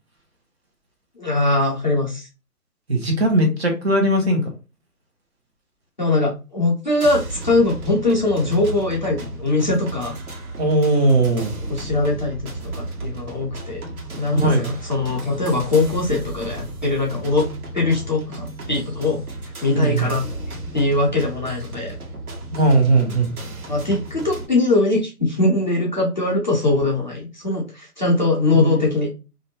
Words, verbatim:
ああ、わかります。え、時間めっちゃ食われませんか？でもなんか、僕が使うのは本当にその情報を得たい、お店とかおを調べたい時とかっていうのが多くて、なんですか、はい、その例えば高校生とかがやってるなんか踊ってる人とかっていうことを見たいからっていうわけでもないので、うんうんうん、まあ、TikTok にのめり込んでいるかって言われるとそうでもない。そのちゃんと能動的に